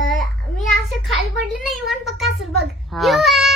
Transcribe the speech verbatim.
मी असं खाली पडले नाही म्हणून पक्का असेल बघ.